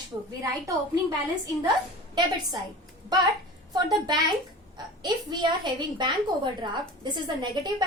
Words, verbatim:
book. We write the opening balance in the debit side. But for the bank, uh, if we are having bank overdraft, this is the negative balance.